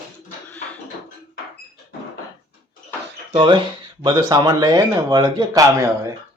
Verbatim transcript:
તો હવે બધો સામાન લઈએ ને વળગીએ કામે આવે.